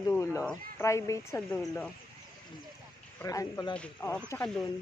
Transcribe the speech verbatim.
Dulo. Private sa dulo. Private pala dito. Oo, tsaka dun.